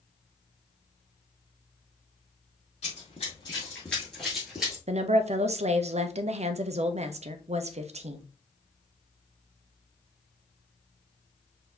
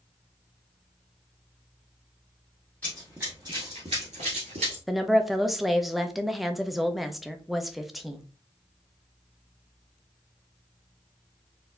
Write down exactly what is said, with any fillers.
The number of fellow slaves left in the hands of his old master was fifteen.